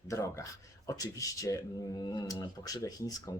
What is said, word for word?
drogach. Oczywiście mm, pokrzywę chińską